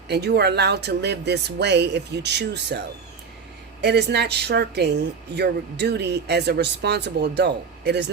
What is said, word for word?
And you are allowed to live this way if you choose so. It is not shirking your duty as a responsible adult. It is not